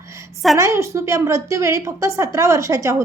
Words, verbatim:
सना युसूफ या मृत्यूवेळी फक्त सतरा वर्षाच्या होत्या.